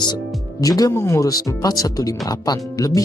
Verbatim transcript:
juga mengurus empat satu lima delapan lebih